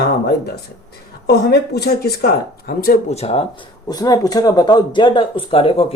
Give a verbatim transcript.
हाँ भाई दस है। और हमें पूछा किसका, हमसे पूछा, उसने पूछा कि बताओ जेड उस कार्य को